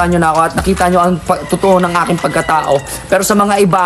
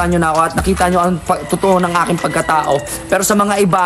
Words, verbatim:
nyo na ako at nakita nyo ang totoo ng aking pagkatao. Pero sa mga iba,